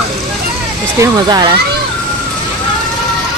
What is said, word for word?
इसलिए मज़ा आ रहा है।